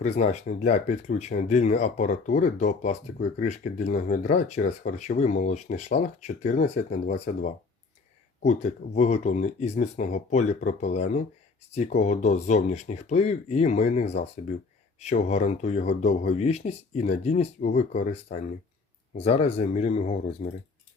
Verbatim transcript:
призначений для підключення дильної апаратури до пластикової кришки дильного відра через харчовий молочний шланг чотирнадцять на двадцять два. Кутик виготовлений із міцного поліпропилену, стійкого до зовнішніх впливів і мийних засобів, що гарантує його довговічність і надійність у використанні. Зараз замірюємо його розміри.